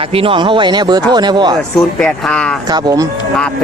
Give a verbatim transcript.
พี่น้องเขาไว้เนี่ยเบอร์โทรเนี่ยพ่อศูนย์แปดห้าครับผม